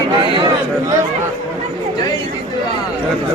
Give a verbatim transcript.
Jai Hind.